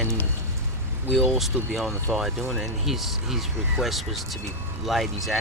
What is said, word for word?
And we all stood behind the fire doing it, and his his request was to be laid his